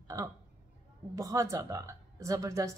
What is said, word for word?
बहुत ज़्यादा ज़बरदस्त